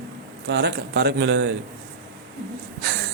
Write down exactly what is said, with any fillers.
Parek, parek Melanelli.